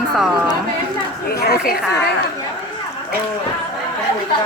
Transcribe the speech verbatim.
สองโอเคค่ะ